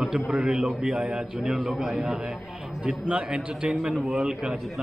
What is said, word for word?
Contemporary लोग भी आया, जूनियर लोग आया है। जितना एंटरटेनमेंट वर्ल्ड का जितना